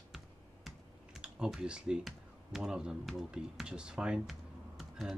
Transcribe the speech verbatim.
obviously one of them will be just fine, and